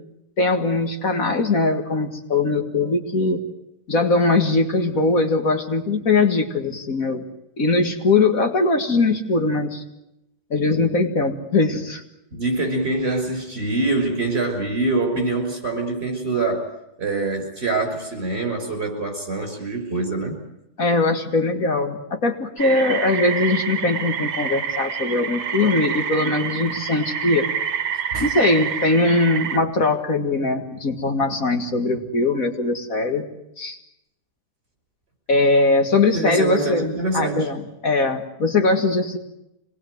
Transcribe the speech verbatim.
Tem alguns canais, né, como você falou no YouTube, que já dão umas dicas boas. Eu gosto muito de pegar dicas, assim. Eu, e no escuro, eu até gosto de ir no escuro, mas às vezes não tem tempo pra isso. Dica de quem já assistiu, de quem já viu, opinião principalmente de quem estuda é, teatro, cinema, sobre atuação, esse tipo de coisa, né? É, eu acho bem legal. Até porque às vezes a gente não tem com quem conversar sobre algum filme e pelo menos a gente sente que, não sei, tem um- uma troca ali, né, de informações sobre o filme, ou sobre a série. É, sobre série, Interessante, você. Ai, interessante. perdão. É, você gosta de assistir.